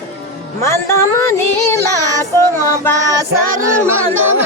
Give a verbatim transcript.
मन्दमुनि लाको बासर मन्दम